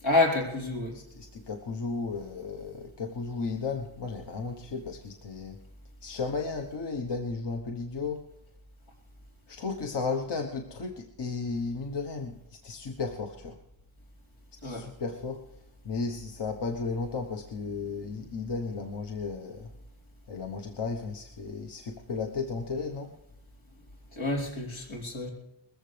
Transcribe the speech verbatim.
Ah, Kakuzu, ouais. C'était c'était Kakuzu, euh, Kakuzu et Idan. Moi j'avais vraiment kiffé parce qu'ils étaient. Ils se chamaillaient un peu et Idan il jouait un peu l'idiot. Je trouve que ça rajoutait un peu de truc et mine de rien, c'était super fort, tu vois. C'était Ouais. super fort. Mais ça n'a pas duré longtemps parce que I- Idan il a mangé. euh, il a mangé tarif, hein, il s'est fait, il s'est fait couper la tête et enterrer, non? Ouais, c'est quelque chose comme ça.